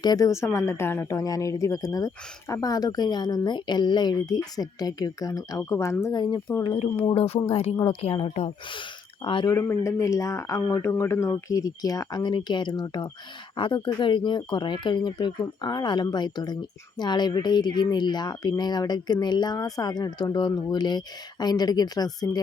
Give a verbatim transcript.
പിറ്റേ ദിവസം വന്നിട്ടാണ് കേട്ടോ ഞാൻ എഴുതി വെക്കുന്നത്. അപ്പോൾ അതൊക്കെ ഞാനൊന്ന് എല്ലാം എഴുതി സെറ്റാക്കി വെക്കുകയാണ്. അവൾക്ക് വന്നു കഴിഞ്ഞപ്പോൾ ഉള്ളൊരു മൂഡ് ഓഫും കാര്യങ്ങളൊക്കെയാണ് കേട്ടോ. ആരോടും മിണ്ടുന്നില്ല, അങ്ങോട്ടും ഇങ്ങോട്ടും നോക്കിയിരിക്കുക, അങ്ങനെയൊക്കെ ആയിരുന്നു കേട്ടോ. അതൊക്കെ കഴിഞ്ഞ് കുറേ കഴിഞ്ഞപ്പോഴേക്കും ആൾ അലമ്പായി തുടങ്ങി. ആളെവിടെ ഇരിക്കുന്നില്ല, പിന്നെ അവിടെ നിൽക്കുന്ന എല്ലാ സാധനം എടുത്തുകൊണ്ട് പോകുന്ന നൂല്, അതിൻ്റെ ഇടയ്ക്ക് ഡ്രസ്സിൻ്റെ